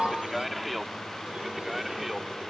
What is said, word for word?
Good to go into field. Good to go into field.